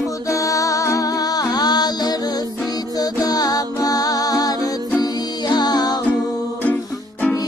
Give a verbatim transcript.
खुदा